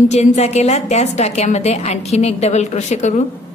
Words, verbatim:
चेनचा केला त्याच टाक्यामध्ये आणखीन एक डबल क्रोशे करू.